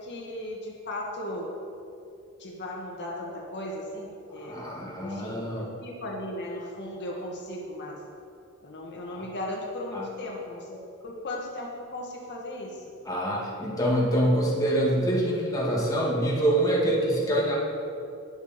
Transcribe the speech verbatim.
que de fato que vai mudar tanta coisa assim. É, enfim, eu Ah, vivo ali, né? No fundo eu consigo, mas eu não, me- eu não me garanto por muito ah, tempo. Não sei por quanto tempo eu consigo fazer isso. ah, então, então, considerando três níveis de natação, nível um é aquele que se cai na